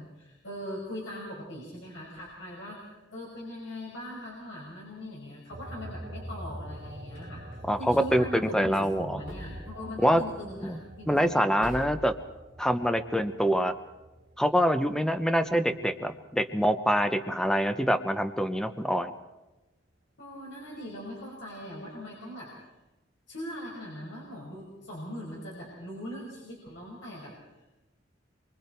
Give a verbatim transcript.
เออคุยตามปกติใช่ไหมคะทักไปว่าเออเป็นยังไงบ้างคะข้างหลังนั่นนี่อย่างเงี้ยเขาก็ทำเป็นแบบไม่ตอบอะไรอย่างเงี้ยค่ะอ๋อเขาก็ตึงๆใส่เราเหรอเออมันก็ว่าตึงๆอ่ะพี่มันไร้สาระนะแต่ทำอะไรเกินตัวเขาก็อายุไม่น่าไม่น่าใช่เด็กๆแบบเด็กมปลายเด็กมหาลัยนะที่แบบมาทำตัวอย่างนี้เนอะคุณออยเออนั่นน่ะดิเราไม่เข้าใจเลยอะว่าทำไมต้องแบบเชื่ออะไรขนาดนั้นว่าหมอดูสองหมื่นมันจะแบบรู้เรื่องชีวิตของน้องตั้งแต่แบบ